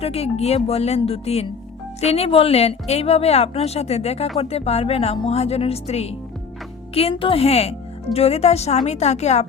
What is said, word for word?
রেস্টুরেন্টে গিয়ে বললেন দুতিন। তিনি বললেন, এইভাবে আপনার সাথে দেখা করতে পারবে না মহাজনের স্ত্রী, কিন্তু হ্যাঁ, যদি তার স্বামী তাকে